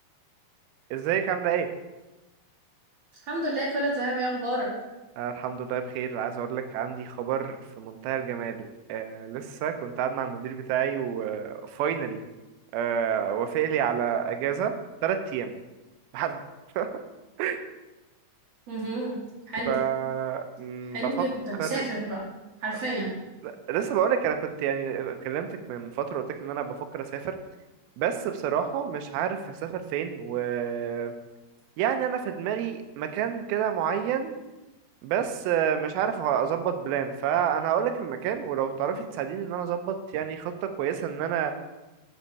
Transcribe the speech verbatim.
ازيك عاملة ايه؟ الحمد لله كله تمام. ايه اخبارك؟ آه الحمد لله بخير. عايز اقول لك عندي خبر في منتهى الجمال. آه لسه كنت قاعد مع المدير بتاعي وفاينلي آه وافق لي على اجازة تلات ايام بحد. مهم. ف حلو. م، حلو جدا، بفكر. سافر بقى حرفيا. لسه بقول لك انا كنت يعني كلمتك من فترة قلت لك ان انا بفكر اسافر، بس بصراحة مش عارف اسافر فين. و يعني انا في دماغي مكان كده معين، بس آه، مش عارف اظبط بلان. فانا هقول لك المكان ولو تعرفي تساعديني ان انا اظبط يعني خطة كويسة ان انا